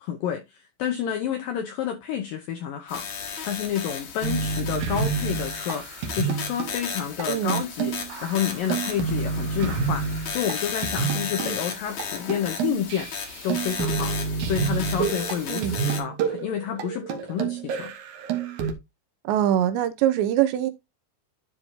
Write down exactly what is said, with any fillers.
很贵，但是呢，因为它的车的配置非常的好，它是那种奔驰的高配的车，就是车非常的高级，嗯、然后里面的配置也很智能化，所以我们就在想，是不是北欧它普遍的硬件都非常好，所以它的消费会如此之高，因为它不是普通的汽车。哦，那就是一个是一